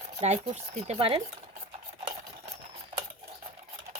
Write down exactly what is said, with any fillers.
Dry fruits দিতে পারেন।